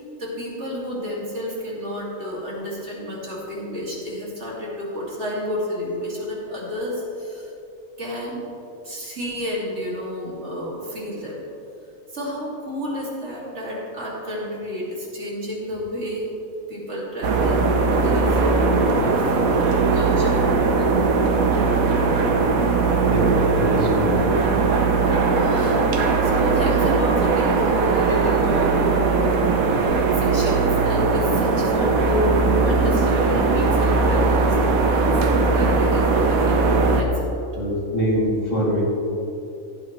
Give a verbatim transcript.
The people who themselves cannot uh, understand much of English, they have started to put signboards in English so that others can see and you know uh, feel them. So how cool is that that our country is changing the way people travel? So thanks a lot for being here and you know uh, sessions and this such fun to understand and make some practice. So that is what I feel. Thanks a lot. Thanks for me.